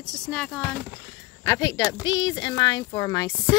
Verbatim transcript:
to snack on. I picked up these and mine for myself.